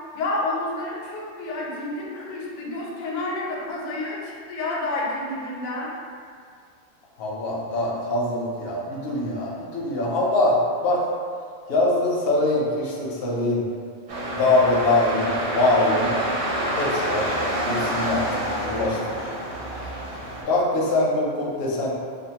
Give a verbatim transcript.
Ya omuzlarım çöktü ya. Cildim kırıştı. Göz kenarlarım azayı çıktı ya gerginliğinden. Havva daha kazmadık ya. Bir dur ya. Bir dur ya. Havva bak. Yazlık sarayın, kışlık sarayın. Dağlı dağlı, dağlı. Ekstra. Kesinlikle. Ulaştık. Kalk desem yok, kop desem